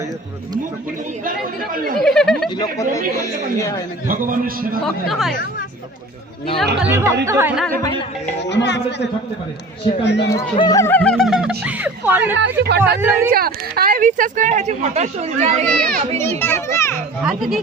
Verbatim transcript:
বিশ্বাস করে